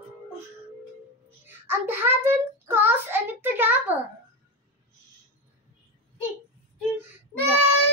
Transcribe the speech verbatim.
and hadn't caused any trouble.